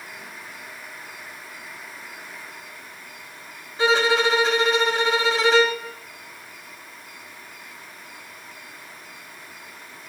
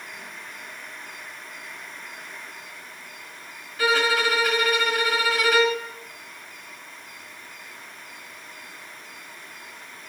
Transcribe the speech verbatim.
(no speech)